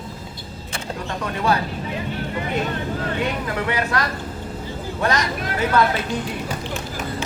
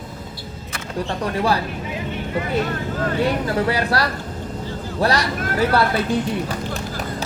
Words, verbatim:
Tuta to ni Juan. Okay. King, nababayarsa. Wala. May bad by D G.